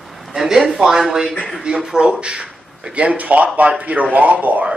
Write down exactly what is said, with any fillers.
And then finally, the approach, again taught by Peter Lombard,